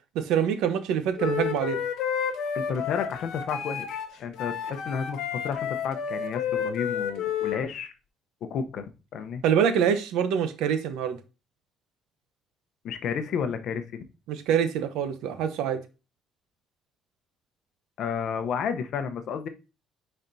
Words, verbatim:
ده سيراميكا الماتش اللي فات كانوا هاجموا علينا. انت بتهيألك عشان انت دفاعك وحش، انت تحس ان هجمه خطيره عشان انت دفاعك يعني ياسر ابراهيم و- والعيش وكوكا، فاهمني؟ خلي بالك العيش برضه مش كارثي النهارده. مش كارثي ولا كارثي؟ مش كارثي لا خالص، لا حاسه عادي. آه وعادي فعلا، بس قصدي